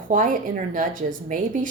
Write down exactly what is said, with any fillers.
quiet inner nudges may be